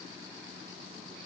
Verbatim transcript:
(no speech)